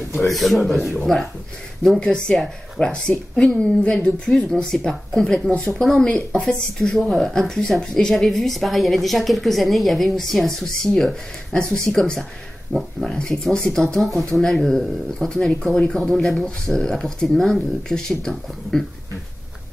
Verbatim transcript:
Avec sûr, la note d'assurance. Voilà. Donc c'est voilà, c'est une nouvelle de plus. Bon, c'est pas complètement surprenant, mais en fait c'est toujours un plus, un plus. Et j'avais vu, c'est pareil, il y avait déjà quelques années, il y avait aussi un souci, un souci comme ça. Bon, voilà, effectivement, c'est tentant quand on a le, quand on a les, cor les cordons de la bourse à portée de main de piocher dedans, quoi. Mmh.